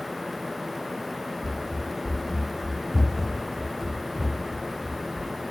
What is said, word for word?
(no speech)